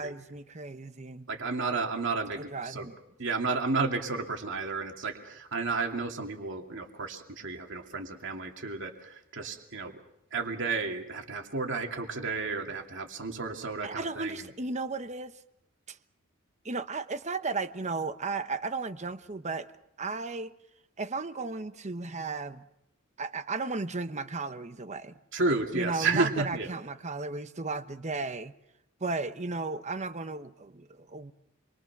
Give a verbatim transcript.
drives me crazy. Like I'm not a I'm not a big soda, yeah I'm not I'm not a big soda person either, and it's like I know I know some people, you know, of course I'm sure you have, you know, friends and family too that just, you know, every day they have to have four Diet Cokes a day, or they have to have some sort of soda. I, I don't understand. You know what it is? You know, I, it's not that I, you know, I I don't like junk food, but I if I'm going to have I, I don't want to drink my calories away. True, you yes. know, not that I yeah. count my calories throughout the day, but, you know, I'm not going to